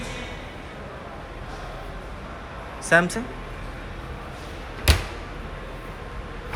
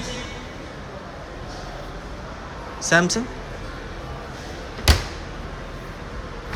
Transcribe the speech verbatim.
Samsung.